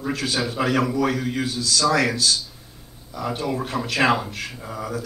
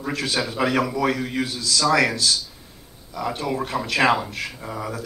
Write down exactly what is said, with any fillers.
Richard said, it's about a young boy who uses science uh, to overcome a challenge uh, that